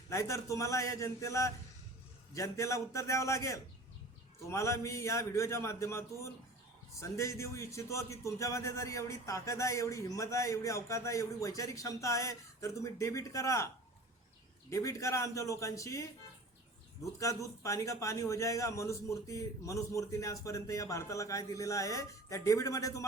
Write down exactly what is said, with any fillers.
नाहीतर तुम्हाला या जनतेला जनतेला उत्तर द्यावं लागेल। तुम्हाला मी या व्हिडिओच्या माध्यमातून संदेश देऊ इच्छितो की तुमच्यामध्ये जर एवढी ताकद आहे, एवढी हिंमत आहे, एवढी अवकात आहे, एवढी वैचारिक क्षमता आहे तर तुम्ही डेबिट करा डेबिट करा आमच्या लोकांशी। दूध का दूध पाणी का पाणी हो जाएगा। मनुस्मृती मनुस्मृतीने आजपर्यंत या भारताला काय दिलेलं आहे त्या डेबिटमध्ये तुम्हाला